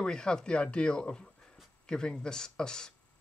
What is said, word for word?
we have the ideal of giving this us